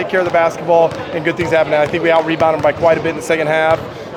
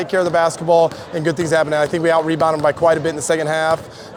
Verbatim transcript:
take care of the basketball and good things happen. I think we out-rebounded them by quite a bit in the second half.